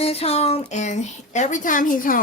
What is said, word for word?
He's home, and every time he's home,